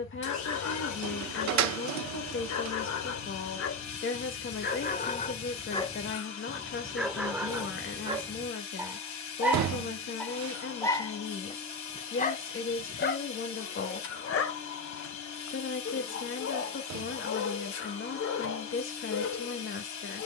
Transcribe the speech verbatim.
The past afternoon, as our wonderful faithfulness befall, there has come a great sense of regret that I have not trusted God more and asked more of Him, both from my family and the Chinese. Yes, it is truly wonderful that I could stand up before an audience and not bring discredit to my master.